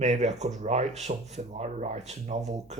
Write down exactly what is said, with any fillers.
maybe I could write something like write a novel.